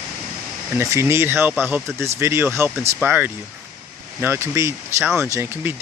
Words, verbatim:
And if you need help, I hope that this video helped inspire you. You know, it can be challenging, it can be